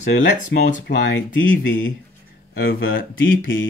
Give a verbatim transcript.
So let's multiply dv over dp